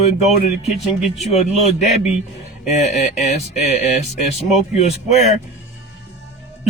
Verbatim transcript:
and go to the kitchen, get you a little Debbie and, and, and, and, and smoke you a square.